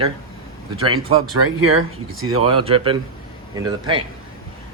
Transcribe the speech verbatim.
Here, the drain plug's right here. You can see the oil dripping into the pan.